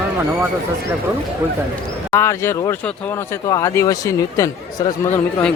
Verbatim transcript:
નવા તો સબસ્ક્રાઈબ કરવાનું ભૂલતા નહીં। આ જે રોડ શો થવાનો છે તો આદિવાસી નૃત્ય સરસ મજાનું મિત્રો